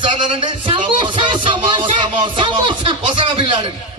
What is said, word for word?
వసామా bin Laden